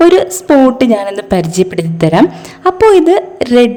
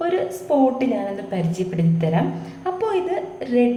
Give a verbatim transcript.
ഒരു സ്പോട്ട് ഞാനൊന്ന് പരിചയപ്പെടുത്തി തരാം. അപ്പോൾ ഇത് റെഡ്